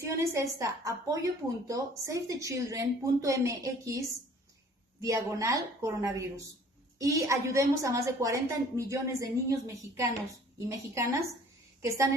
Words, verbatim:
es esta, apoyo punto save the children punto m x diagonal coronavirus. Y ayudemos a más de cuarenta millones de niños mexicanos y mexicanas que están en